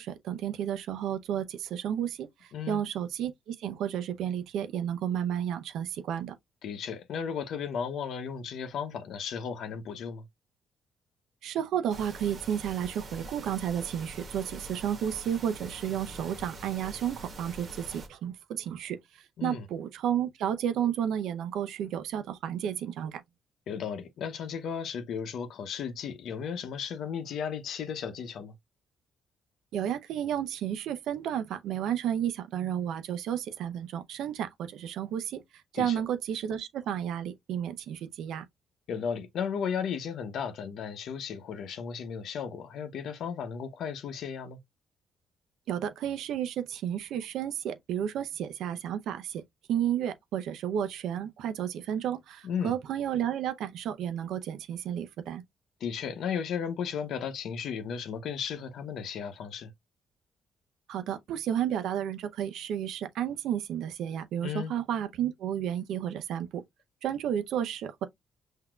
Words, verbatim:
水，等电梯的时候做几次深呼吸，用嗯，手机提醒或者是便利贴也能够慢慢养成习惯的。的确。那如果特别忙忘了用这些方法，那事后还能补救吗？事后的话，可以静下来去回顾刚才的情绪，做几次深呼吸，或者是用手掌按压胸口，帮助自己平复情绪。那嗯，补充调节动作呢，也能够去有效的缓解紧张感。有道理。那长期高压时，比如说考试季，有没有什么适合密集压力期的小技巧吗？有呀，可以用情绪分段法，每完成一小段任务啊，就休息三分钟，伸展或者是深呼吸，这的确样能够及时的释放压力，避免情绪积压。有道理。那如果压力已经很大，短暂休息或者深呼吸没有效果，还有别的方法能够快速泄压吗？有的可以试一试情绪宣泄，比如说写下想法、写听音乐，或者是握拳、快走几分钟，和嗯，朋友聊一聊感受，也能够减轻心理负担。的确。那有些人不喜欢表达情绪，有没有什么更适合他们的泄压方式？好的，不喜欢表达的人就可以试一试安静型的泄压，比如说嗯，画画、拼图、园艺或者散步，专注于做事或